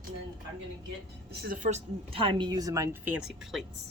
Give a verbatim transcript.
And then I'm gonna get, this is the first time me using my fancy plates.